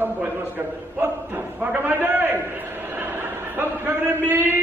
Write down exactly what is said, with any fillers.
Some boys must go, what the fuck am I doing? I'm coming in me.